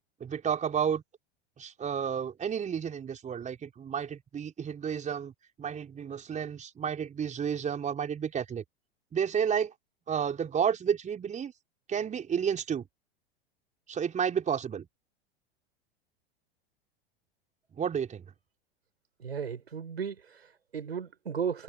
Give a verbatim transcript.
If we talk about uh, any religion in this world, like it might it be Hinduism, might it be Muslims, might it be Judaism, or might it be Catholic, they say like uh, the gods which we believe can be aliens too. So it might be possible. What do you think? Yeah, it would be, it would go